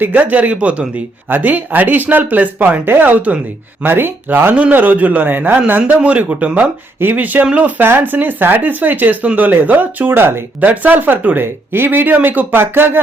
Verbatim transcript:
గా జరిగిపోతుంది. అది అడిషనల్ ప్లస్ పాయింటే అవుతుంది. మరి రానున్న రోజుల్లోనైనా నందమూరి కుటుంబం ఈ విషయంలో ఫ్యాన్స్ ని సాటిస్ఫై చేస్తుందో లేదో చూడాలి. That's all for today. ఈ వీడియో మీకు పక్కాగా